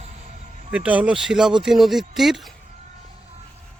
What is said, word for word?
এটা হলো শিলাবতী নদীর তীর।